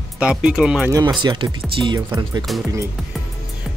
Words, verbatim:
tapi kelemahannya masih ada biji yang varian Baikonur ini.